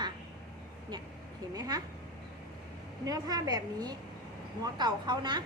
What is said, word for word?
เนี่ยเห็นไหมคะเนื้อผ้าแบบนี้หัวเก่าเขานะ